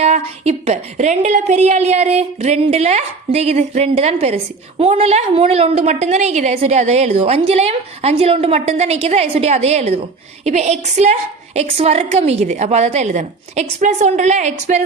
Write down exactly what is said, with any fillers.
இப்ப ரெண்டுல பெரிய ஆள் யாரு? ரெண்டுல இது ரெண்டு தான் பெருசு. மூணுல மூணுல ஒன்று மட்டும்தான் நிற்குது, சொல்லி அதே எழுதுவோம். அஞ்சுலையும் அஞ்சுல ஒன்று மட்டும்தான் நிற்குது, சொல்லி அதே எழுதுவோம். இப்ப எக்ஸ்ல எக்ஸ் வர்க்கம் மிகுது, அப்ப அதை தான் எழுதணும். எக்ஸ் பிளஸ் ஒன்றுல எக்ஸ்